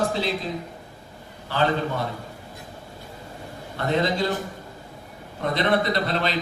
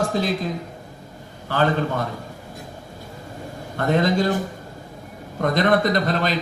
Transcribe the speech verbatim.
അവസ്ഥയിലേക്ക് ആളുകൾ മാറി. അതേതെങ്കിലും പ്രചരണത്തിന്റെ ഫലമായി